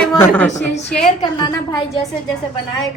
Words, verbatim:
share करना ना भाई, जैसे जैसे बनाएगा